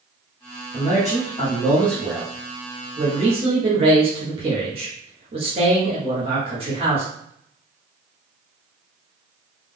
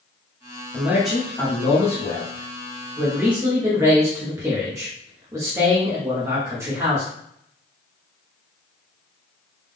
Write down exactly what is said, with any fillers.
A merchant of enormous wealth, who had recently been raised to the peerage, was staying at one of our country houses.